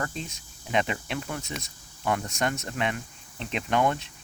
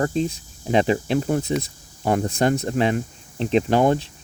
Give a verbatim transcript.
hierarchies and have their influences on the sons of men, and give knowledge